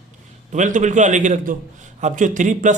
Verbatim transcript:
Twelfth तो बिल्कुल अलग ही रख दो। अब जो थ्री प्लस